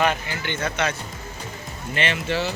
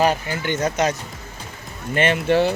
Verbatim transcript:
બહાર એન્ટ્રી થતા જ નેમ ધ